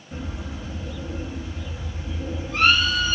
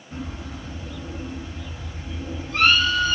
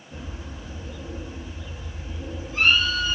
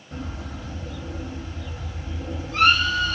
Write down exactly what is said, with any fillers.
(no speech)